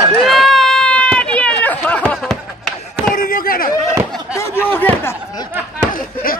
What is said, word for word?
How did you get it? How did you get that?